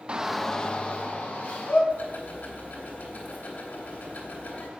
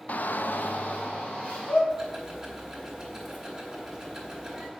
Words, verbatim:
(no speech)